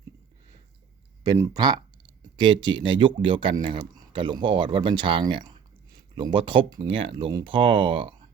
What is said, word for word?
เป็นพระเกจิในยุคเดียวกันนะครับกับหลวงพ่อออดวัดบ้านช้างเนี่ยหลวงพ่อทบอย่างเงี้ยหลวงพ่อ